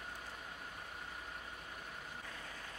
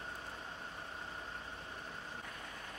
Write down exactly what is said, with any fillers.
(no speech)